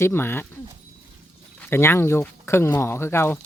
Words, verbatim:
สิบหมาก็ยังอยู่ครึ่งหม้อคือเก่า